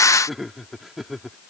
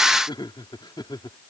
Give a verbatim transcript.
(no speech)